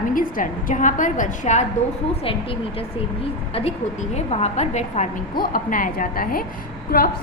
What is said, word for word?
Farming is done. जहाँ पर वर्षा दो सौ सेंटीमीटर से भी अधिक होती है वहाँ पर वेट फार्मिंग को अपनाया जाता है। क्रॉप्स